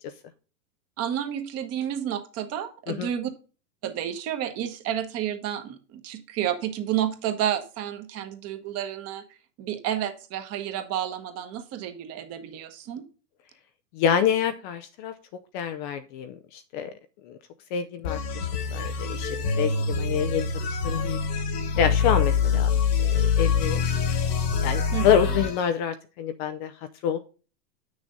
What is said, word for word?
açıkçası. Anlam yüklediğimiz noktada, Hı eee, hı. duygu da değişiyor ve iş evet, hayırdan çıkıyor. Peki bu noktada sen kendi duygularını bir evet ve hayıra bağlamadan nasıl regüle edebiliyorsun? Yani, eğer karşı taraf çok değer verdiğim, işte, ımm, çok sevdiğim bir arkadaşımsa ya da eşim, sevgilim, hani, yeni tanıştığım değil veya şu an mesela, eee, evliyim. Yani, Hı o kadar hı. uzun yıllardır artık, hani, bende hatırı ol